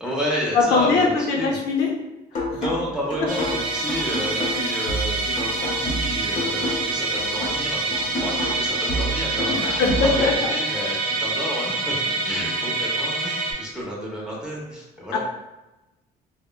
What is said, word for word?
Ouais, il y Tu a de ça, attendais un ouais, peu tu qu'elle sais. lâche filer? Non, pas vraiment, tu sais, heu, là, tu es, heu, tu es dans ton lit et heu, tu mets ça doit t'endormir, excuse-moi, tu mets ça doit t'endormir quand en réalité, beh, tu t'endors, hein, complètement jusqu'au lendemain matin et voilà. Ah.